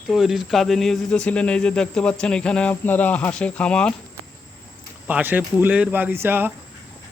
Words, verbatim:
তৈরির কাজে নিয়োজিত ছিলেন। এই যে দেখতে পাচ্ছেন এখানে আপনারা হাঁসের খামার, পাশে ফুলের বাগিচা,